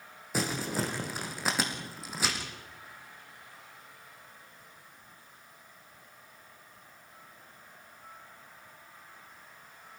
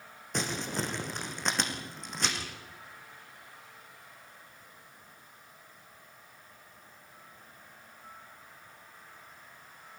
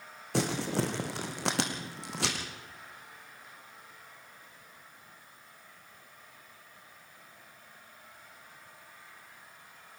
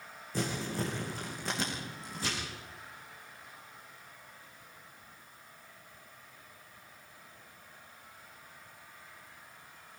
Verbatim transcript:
(no speech)